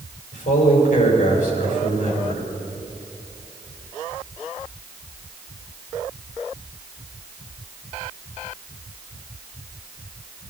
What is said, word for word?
The following paragraphs are from that work.